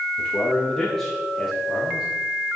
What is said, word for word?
With water in the ditch, ask the farmers.